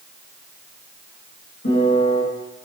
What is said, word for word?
(no speech)